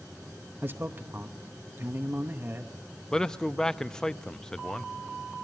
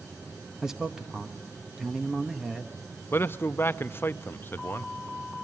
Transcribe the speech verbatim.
I spoke to Pong, pounding him on the head. "Let us go back and fight them," said one.